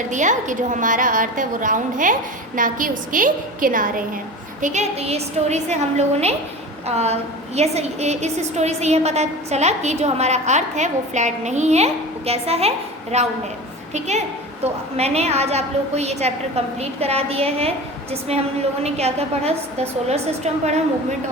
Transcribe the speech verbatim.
कर दिया कि जो हमारा अर्थ है वो राउंड है, ना कि उसके किनारे हैं। ठीक है, तो ये स्टोरी से हम लोगों ने आ, यस इस स्टोरी से यह पता चला कि जो हमारा अर्थ है वो फ्लैट नहीं है, वो कैसा है, राउंड है। ठीक है, तो मैंने आज आप लोगों को ये चैप्टर कंप्लीट करा दिया है, जिसमें हम लोगों ने क्या क्या पढ़ा, द सोलर सिस्टम पढ़ा, मूवमेंट